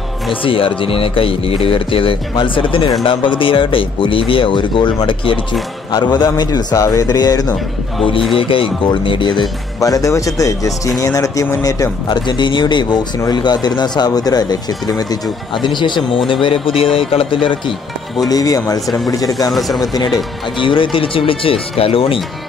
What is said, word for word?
Messi അർജന്റീനയ്ക്കായി lead ഉയർത്തിയത്. മത്സരത്തിന്റെ രണ്ടാം പകുതിയിലാകട്ടെ ബൊളീവിയ ഒരു ഗോൾ മടക്കിയടിച്ചു. അറുപതാം മിനിറ്റിൽ സാവേദ്രയായിരുന്നു ബൊളീവിയയ്ക്കായി ഗോൾ നേടിയത്. വലതുവശത്ത് ജസ്റ്റിനിയ നടത്തിയ മുന്നേറ്റം അർജന്റീനയുടെ ബോക്സിനുള്ളിൽ കാത്തിരുന്ന സാവേദ്ര ലക്ഷ്യത്തിലുമെത്തിച്ചു. അതിനുശേഷം മൂന്നുപേരെ പുതിയതായി കളത്തിലിറക്കി ബൊളീവിയ മത്സരം പിടിച്ചെടുക്കാനുള്ള ശ്രമത്തിനിടെ അഗീറെ തിരിച്ചു വിളിച്ച് സ്കലോണി